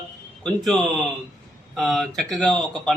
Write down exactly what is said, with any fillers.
కొంచెం చక్కగా ఒక